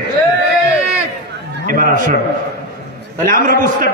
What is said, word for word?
এবার আসুন তাহলে আমরা বুঝতে